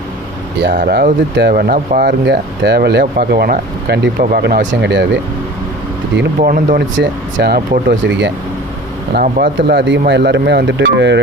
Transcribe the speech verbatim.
யாராவது தேவைன்னா பாருங்கள், தேவையில்லையா பார்க்க வேணாம், கண்டிப்பாக பார்க்கணும் அவசியம் கிடையாது. திடீர்னு போகணுன்னு தோணுச்சு, சரி நான் போட்டு வச்சுருக்கேன். நான் பார்த்துல அதிகமாக எல்லாருமே வந்துட்டு